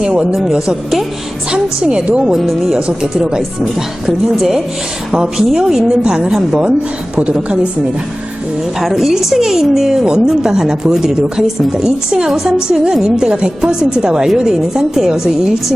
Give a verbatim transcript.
원룸 여섯 개, 삼 층에도 원룸이 여섯 개 들어가 있습니다. 그럼 현재 어, 비어있는 방을 한번 보도록 하겠습니다. 네, 바로 일 층에 있는 원룸방 하나 보여드리도록 하겠습니다. 이 층하고 삼 층은 임대가 백 퍼센트 다 완료되어 있는 상태여서 일 층